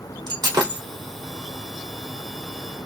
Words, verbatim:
(no speech)